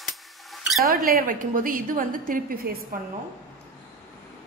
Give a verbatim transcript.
Third layer வைக்கும்போது இது வந்து திருப்பி ஃபேஸ் பண்ணணும்.